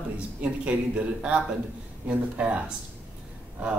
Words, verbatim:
indicating that it happened in the past.